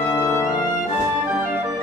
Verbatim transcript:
(no speech)